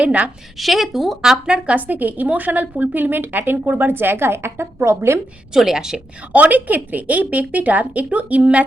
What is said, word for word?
না, সেহেতু আপনার কাছ থেকে ইমোশনাল ফুলফিলমেন্ট অ্যাটেন্ড করবার জায়গায় একটা প্রবলেম চলে আসে। অনেক ক্ষেত্রে এই ব্যক্তিটা একটু ইম্যাচ